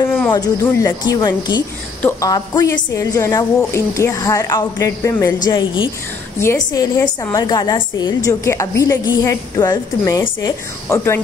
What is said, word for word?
मैं मौजूद हूँ लकी वन की। तो आपको ये सेल जो है ना वो इनके हर आउटलेट पे मिल जाएगी। ये सेल है समर गाला सेल जो कि अभी लगी है ट्वेल्थ मई से और